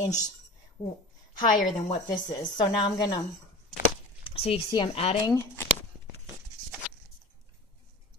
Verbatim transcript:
inch higher than what this is. So now I'm gonna, so you see I'm adding